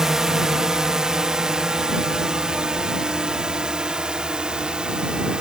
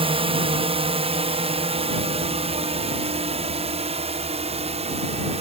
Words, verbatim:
(no speech)